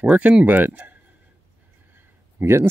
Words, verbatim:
working, but I'm getting